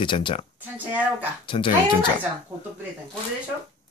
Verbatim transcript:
ちゃんちゃん。ちゃんちゃんやろうか。ちゃんちゃんやろう。ちゃんちゃん。ホットプレートにこれでしょ。